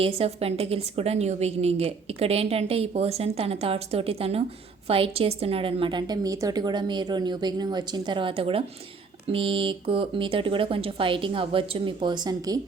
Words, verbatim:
Ace of pentacles కూడా new బిగినింగే. ఇక్కడ ఏంటంటే ఈ పర్సన్ తన థాట్స్ తోటి తను ఫైట్ చేస్తున్నాడు అనమాట. అంటే మీతోటి కూడా మీరు న్యూ బిగినింగ్ వచ్చిన తర్వాత కూడా మీకు మీతోటి కూడా కొంచెం ఫైటింగ్ అవ్వచ్చు మీ పర్సన్కి.